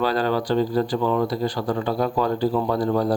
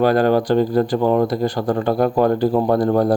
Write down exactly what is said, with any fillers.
বাজারে বাচ্চা বিক্রি হচ্ছে পনেরো থেকে সতেরো টাকা। কোয়ালিটি কোম্পানির বাজার।